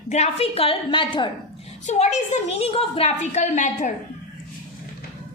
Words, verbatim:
graphical method. So what is the meaning of graphical method?